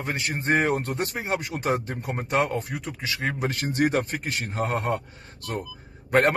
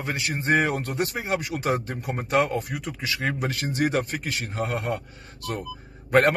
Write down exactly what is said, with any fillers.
wenn ich ihn sehe und so. Deswegen habe ich unter dem Kommentar auf YouTube geschrieben, wenn ich ihn sehe, dann fick ich ihn, hahaha. So, weil er